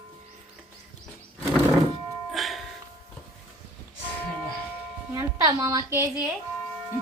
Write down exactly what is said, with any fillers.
ఎంత మామకే